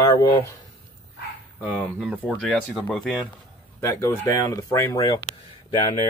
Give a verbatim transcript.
Firewall, um, number four J I Cs on both ends. That goes down to the frame rail down there.